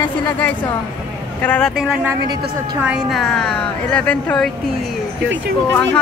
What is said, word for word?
Sila guys, oh. Kararating lang namin dito sa China. eleven thirty. Diyos ko, ang